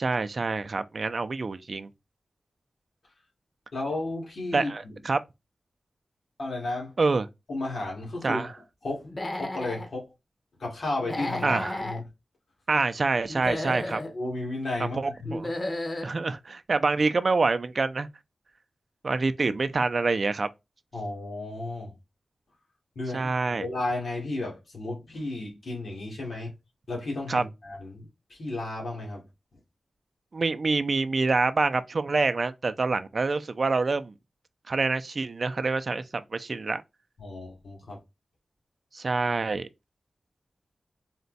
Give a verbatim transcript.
ใช่ใช่ครับไม่งั้นเอาไม่อยู่จริงแล้วพี่แต่ครับอะไรนะเออคุมอาหารก็คือจะพกแบพกอะไรพกกับข้าวไปแบที่ทำงานใช่ไหมอ่าใช่ใช่แบใช่ครับโอ้มีวินัยมาก อ่ะพก แบ แต่บางทีก็ไม่ไหวเหมือนกันนะบางทีตื่นไม่ทันอะไรอย่างเงี้ยครับอ๋อเหนื่อยใช่เวลายังไงพี่แบบสมมติพี่กินอย่างนี้ใช่ไหมแล้วพี่ต้องครับ ทำงานพี่ลาบ้างไหมครับมีมีมีมีล้าบ้างครับช่วงแรกนะแต่ตอนหลังก็รู้สึกว่าเราเริ่มเขาเรียกนะชินนะเขาเรียกว่าใช้ศัพท์ว่าชินละอ๋อครับใช่